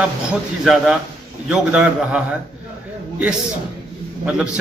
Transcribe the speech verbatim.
बहुत ही ज़्यादा योगदान रहा है इस मतलब